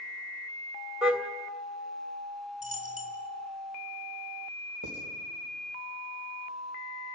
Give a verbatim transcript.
(no speech)